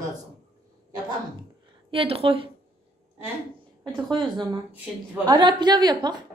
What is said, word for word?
lazım. Yapalım mı? Ya hadi koy. He? Hadi koy o zaman. Şimdi Arap pilavı yapak.